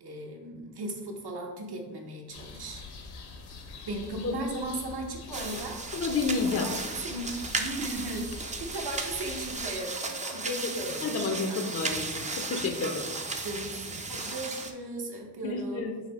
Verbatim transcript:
e, fast food falan tüketmemeye çalış. Benim kapım her zaman sana açık bu arada. Bunu dinleyeceğim. Bir tabakta senin için koyuyorum. Hadi bakayım, çok güzel. Çok teşekkür ederim. Görüşürüz. Öpüyorum.